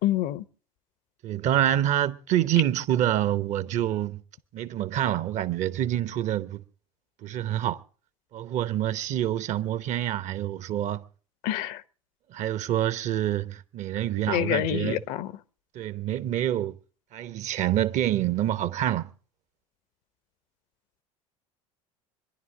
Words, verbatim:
嗯对，当然他最近出的我就没怎么看了，我感觉最近出的不不是很好，包括什么《西游降魔篇》呀，还有说还有说是美人鱼啊，美我感人鱼觉啊，对没没有他以前的电影那么好看了。